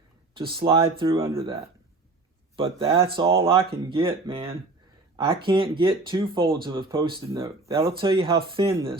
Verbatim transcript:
to slide through under that. But that's all I can get, man. I can't get two folds of a Post-it note. That'll tell you how thin this